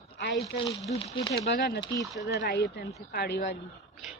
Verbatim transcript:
आईचं दूध कुठे बघा ना, तीच जर आई त्यांची काळीवाली.